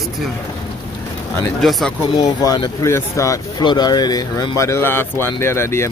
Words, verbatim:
Still. And it just a come over and the place start flood already. Remember the last one the other day.